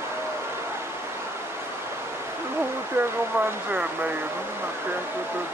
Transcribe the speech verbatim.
No tengo más remedio, no tengo